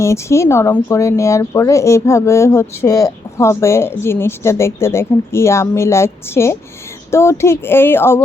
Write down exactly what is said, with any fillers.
নিয়েছি। নরম করে নেওয়ার পরে এইভাবে হচ্ছে হবে জিনিসটা, দেখতে দেখেন কি ইয়াম্মি লাগছে। তো ঠিক এই